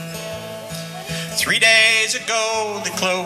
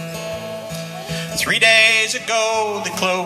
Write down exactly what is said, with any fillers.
Three days ago, they closed.